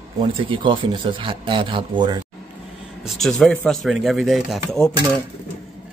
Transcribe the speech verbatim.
You want to take your coffee and it says add hot water. It's just very frustrating every day to have to open it,